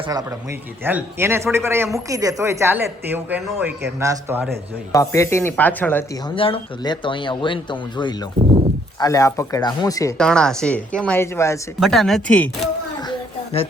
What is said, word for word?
આપણે મૂકી દે હાલ એને થોડીક વાર અહીંયા મૂકી દે તોય ચાલે જ તે એવું કઈ ન હોય કે નાસ્તો હારે જ જોઈએ. આ પેટીની પાછળ હતી સમજાણું તો લેતો અહીંયા હોય ને તો હું જોઈ લઉં. આલે આ પકડા શું છે? ચણા છે. કેમ આઈજવા છે? બટા નથી